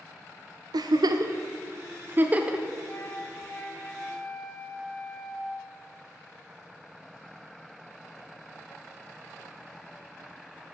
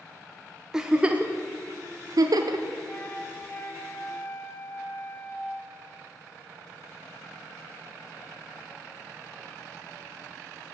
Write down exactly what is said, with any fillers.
(no speech)